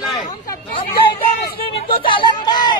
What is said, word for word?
आमच्या इथे मुस्लिम हिंदू चालत नाही.